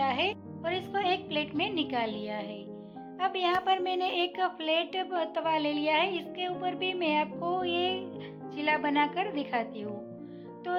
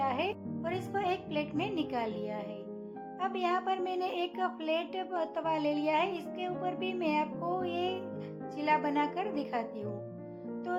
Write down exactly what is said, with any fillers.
है और इसको एक प्लेट में निकाल लिया है। अब यहाँ पर मैंने एक फ्लैट तवा ले लिया है, इसके ऊपर भी मैं आपको ये चीला बनाकर दिखाती हूँ। तो